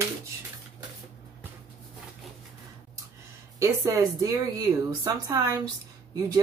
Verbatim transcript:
It says, dear you, sometimes you just